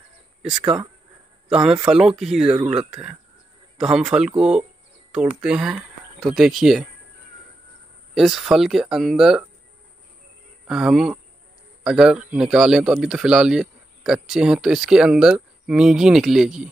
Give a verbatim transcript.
इसका, तो हमें फलों की ही ज़रूरत है। तो हम फल को तोड़ते हैं। तो देखिए इस फल के अंदर हम अगर निकालें तो अभी तो फ़िलहाल ये कच्चे हैं, तो इसके अंदर मीगी निकलेगी।